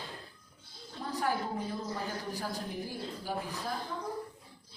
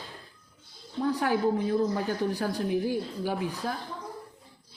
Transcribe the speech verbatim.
Masa ibu menyuruh baca tulisan sendiri? Nggak bisa.